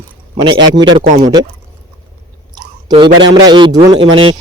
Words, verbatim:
মানে এক মিটার কম ওঠে। তো এবারে আমরা এই ড্রোন মানে